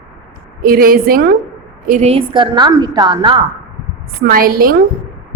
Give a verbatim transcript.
Erasing, erase करना, मिटाना। Smiling,